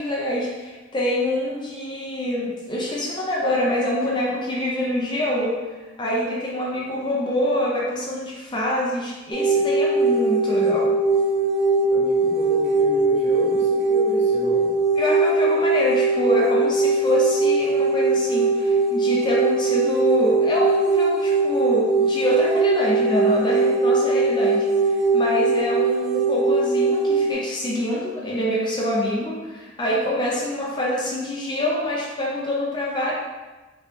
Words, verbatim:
legais. Tem um que. Eu esqueci o nome agora, mas é um boneco que vive no gelo. Aí ele tem um amigo robô, vai passando de fases. Esse daí é muito legal. Pior que é um jogo maneiro, tipo, é como se fosse uma coisa assim, de ter acontecido. É um jogo, tipo, de outra realidade, né? Não da nossa realidade. Mas é um robôzinho que fica te seguindo, ele é meio que seu amigo. Aí começa uma fase assim de gelo, mas tu vai mudando pra várias.